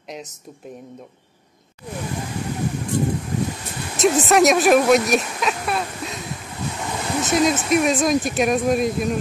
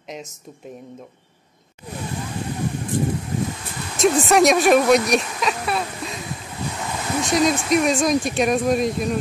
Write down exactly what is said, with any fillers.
È stupendo. Чого Саня вже у воді? Ми ще не встигли зонтики розложити, він уже